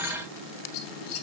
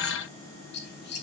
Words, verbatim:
(no speech)